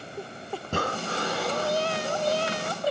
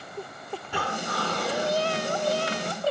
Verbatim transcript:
(no speech)